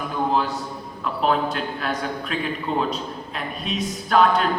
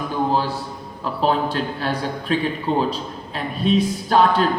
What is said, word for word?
was appointed as a cricket coach, and he started